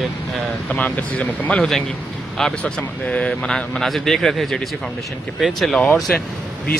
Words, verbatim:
तमाम तरसीज़ें मुकम्मल हो जाएंगी। आप इस वक्त मना, मनाजिर देख रहे थे जेडीसी फाउंडेशन के पेज से। लाहौर से बीस